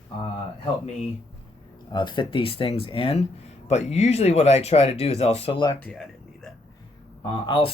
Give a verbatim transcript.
uh, help me uh, fit these things in. But usually what I try to do is I'll select, yeah, I didn't need that. Uh, I'll